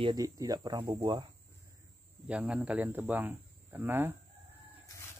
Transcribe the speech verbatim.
dia di, tidak pernah berbuah, jangan kalian tebang, karena